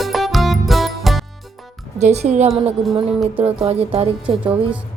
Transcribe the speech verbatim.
જય શ્રી રામ અને good morning મિત્રો। તો આજે તારીખ છે ચોવીસ